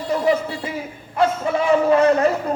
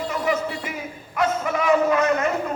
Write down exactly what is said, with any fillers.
উপস্থিতি, আসসালামু আলাইকুম।